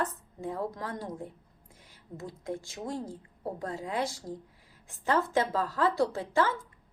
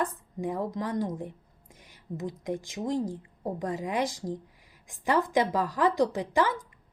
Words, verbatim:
вас не обманули. Будьте чуйні, обережні, ставте багато питань,